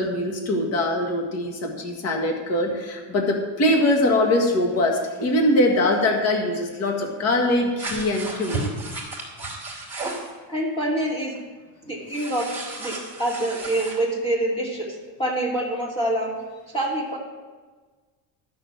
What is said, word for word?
meals too, dal, roti, sabji, salad, curd, but the flavors are always robust. Even their dal tadka uses lots of garlic, ghee, and cumin. And paneer is the king of the other uh, vegetarian dishes. Paneer butter masala, shahi